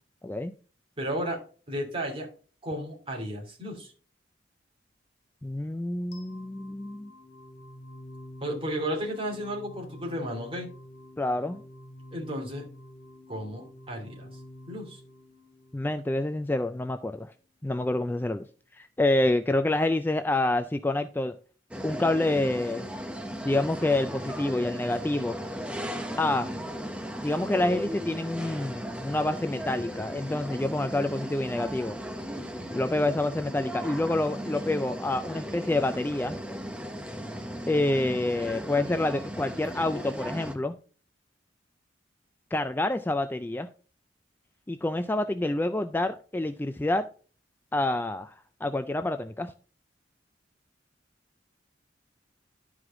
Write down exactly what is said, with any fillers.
¿ok? Pero ahora detalla cómo harías luz. Mm, Porque acuérdate que estás haciendo algo por tu propia mano, ¿ok? claro. Entonces, ¿cómo harías luz? Men, te voy a ser sincero, no me acuerdo. No me acuerdo cómo se hace la luz. Eh, creo que las hélices, ah, si conecto un cable, digamos que el positivo y el negativo. Ah, digamos que las hélices tienen un- una base metálica. Entonces yo pongo el cable positivo y negativo. Lo pego a esa base metálica y luego lo, lo pego a una especie de batería. Eh, puede ser la de cualquier auto, por ejemplo. Cargar esa batería y con esa batería luego dar electricidad a, a cualquier aparato en mi casa.